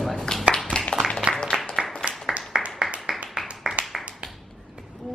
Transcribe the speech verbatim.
Bye.